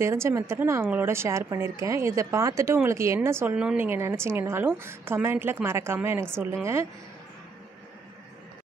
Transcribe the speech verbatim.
தெரிஞ்ச மெத்தடை நான் உங்களோட ஷேர் பண்ணியிருக்கேன். இதை பார்த்துட்டு உங்களுக்கு என்ன சொல்லணும்னு நீங்கள் நினச்சிங்கனாலும் கமெண்ட்டில் மறக்காமல் எனக்கு சொல்லுங்கள்.